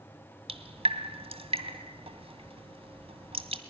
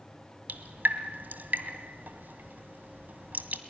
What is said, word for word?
(no speech)